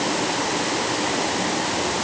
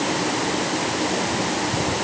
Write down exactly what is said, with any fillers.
(no speech)